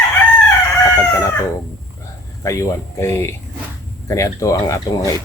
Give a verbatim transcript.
kapag ka nato og kayuan kay kaniadto ang atong mga